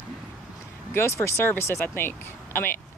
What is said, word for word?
goes for services, I think. I mean,